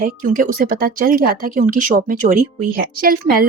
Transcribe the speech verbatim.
है क्योंकि उसे पता चल गया था कि उनकी शॉप में चोरी हुई है। शेल्फ में